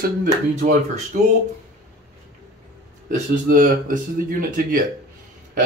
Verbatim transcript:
that needs one for school, this is the this is the unit to get.